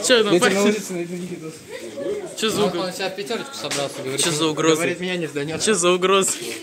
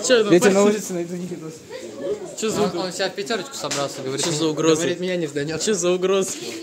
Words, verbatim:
Че, ну, Ветер на улице, найдите нас. Че за угрозы? Он себя в пятерочку собрался, говорит. Че за угрозы? Говорит, меня не сданется. Че за угрозы?